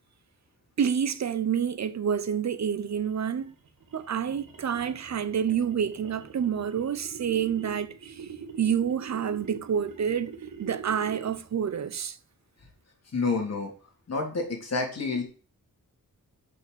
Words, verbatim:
Please tell me it wasn't the alien one. No, I can't handle you waking up tomorrow saying that you have decoded the Eye of Horus. No, no, not the exactly